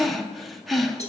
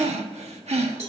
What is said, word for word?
(no speech)